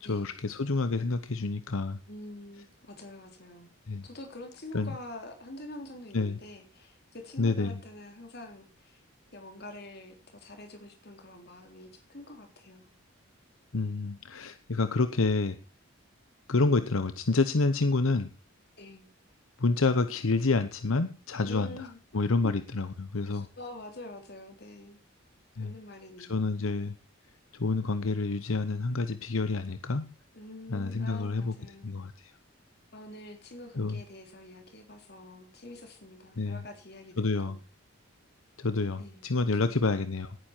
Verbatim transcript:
저렇게 소중하게 생각해 주니까. 음 맞아요, 맞아요. 네. 저도 그런 그러니 친구가 한두 명 정도 네. 있는데 그 네네. 친구들한테는 항상 이제 뭔가를 더 잘해 주고 싶은 그런 마음이 좀 큰 것 같아요. 음. 그러니까 그렇게 그런 거 있더라고요. "진짜 친한 친구는 네. 문자가 길지 않지만 자주 한다." 음. 뭐 이런 말이 있더라고요. 그래서 아 맞아요, 맞아요. 네. 네. 맞는 말이네요. 저는 이제 '좋은 관계를 유지하는 한 가지 비결이 아닐까?'라는 음. 아 생각을 해 보게 맞아요. 되는 것 같아요. 아 오늘 친구 그 관계에 대해서 이야기해 봐서 재밌었습니다. 여러 네. 가지 이야기 듣고. 저도요. 저도요. 네. 친구한테 연락해 봐야겠네요.